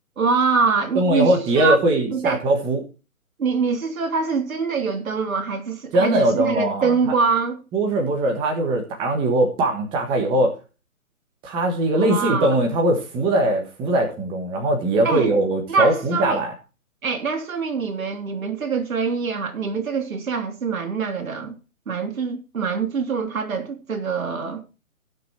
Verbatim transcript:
哇，你你登了以后底是说下会下对，条幅，你你是说它是真的有灯吗？还只是还真的有只是那个灯笼，灯它光？不是不是，它就是打上去以后，棒炸开以后，它是一个类似于灯哇，笼，它会浮在浮在空中，然后底下会哎，有那条幅说明，下来。哎，那说明你们你们这个专业哈，你们这个学校还是蛮那个的，蛮注蛮注重它的这个